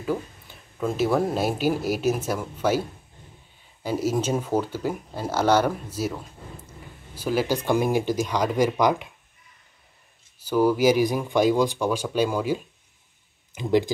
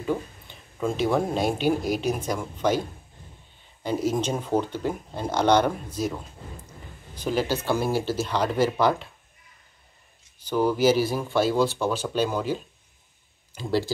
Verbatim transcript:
to twenty-one, nineteen, eighteen, five, and engine fourth pin and alarm zero. So let us coming into the hardware part. So we are using five volts power supply module,